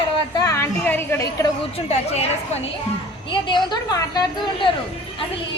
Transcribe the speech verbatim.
తర్వాత ఆంటీ గారు ఇక్కడ ఇక్కడ కూర్చుంటారు చేరేసుకొని ఇక దేవునితో మాట్లాడుతూ ఉంటారు. అసలు